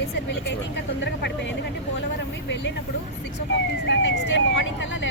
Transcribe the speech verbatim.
వీళ్ళకైతే ఇంకా తొందరగా పడిపోయాయి. ఎందుకంటే పోలవరం వెళ్ళినప్పుడు సిక్స్ ఓ క్లాక్ తీసిన నెక్స్ట్ డే మార్నింగ్ కల్లా